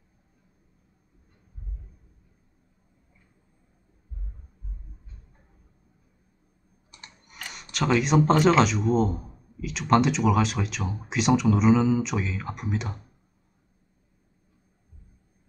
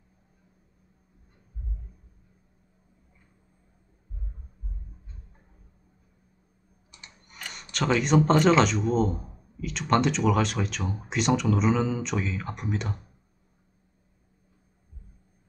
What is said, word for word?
차가 이 선 빠져가지고 이쪽 반대쪽으로 갈 수가 있죠. 귀상 쪽 누르는 쪽이 아픕니다.